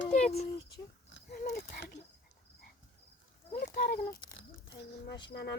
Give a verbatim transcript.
እንዴት ምን ልታረግ ነው? ምን ልታረግ ነው? ማሽናና